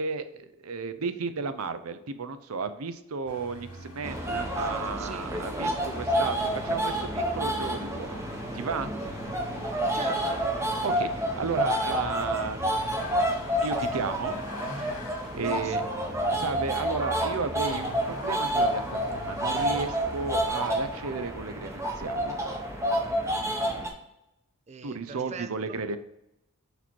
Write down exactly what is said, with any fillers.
eh, dei film della Marvel, tipo non so, ha visto gli X-Men, ah, sì, ha visto quest'altro, facciamo questo piccolo gioco, ti va? Ok, allora uh, io ti chiamo e salve, allora io avrei un problema, ma non riesco ad accedere con le credenziali. Tu risolvi perfetto. Con le credenziali.